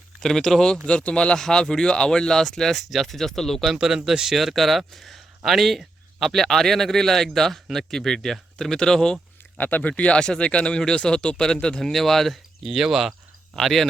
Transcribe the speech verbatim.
तर मित्रहो, जर तुम्हाला हा व्हिडिओ आवडला असल्यास जास्तीत जास्त लोकांपर्यंत शेअर करा आणि आपल्या आर्यानगरीला एकदा नक्की भेट द्या. तर मित्रहो, आता भेटूया अशाच एका नवीन व्हिडिओसह. तोपर्यंत धन्यवाद. येवा आर्यानगरी.